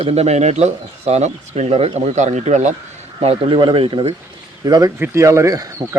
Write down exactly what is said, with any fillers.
ഇതിൻ്റെ മെയിനായിട്ടുള്ള സാധനം സ്പ്രിംഗ്ലർ, നമുക്ക് കറങ്ങിയിട്ട് വെള്ളം മഴത്തുള്ളി പോലെ വേവിക്കുന്നത്. ഇതത് ഫിറ്റ് ചെയ്യാനുള്ളൊരു മുക്ക